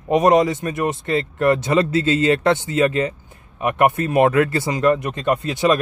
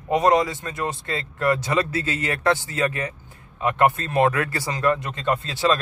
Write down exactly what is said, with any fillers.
Overall इसमें जो उसके एक झलक दी गई है, एक टच दिया गया है काफ़ी मॉडरेट किस्म का, जो कि काफ़ी अच्छा लगा।